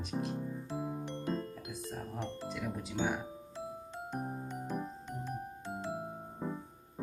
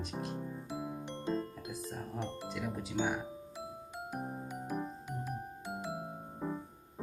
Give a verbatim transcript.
야, 됐어. 어, 째려보지 마.